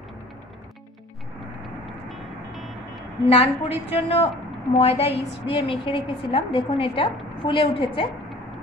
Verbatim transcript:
নানপুরির জন্য ময়দা ইস্ট দিয়ে মেখে রেখেছিলাম, দেখুন এটা ফুলে উঠেছে।